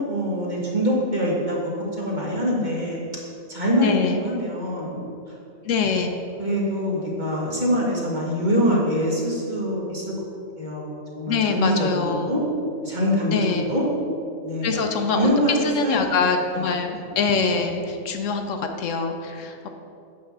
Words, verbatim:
어 네 중독되어 있다고 걱정을 많이 하는데 잘 맞는다고 네. 하면 네. 그래도 우리가 생활에서 많이 유용하게 쓸 수 있을 것 같아요. 정말 네 맞아요. 장기적으로도 네. 장단기적으로 네 그래서 정말 어떻게 유용하게 써야 될 쓰느냐가 것 정말 같아요. 예 중요한 것 같아요. 어